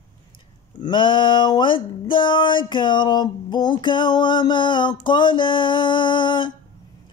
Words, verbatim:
ما ودعك ربك وما قلى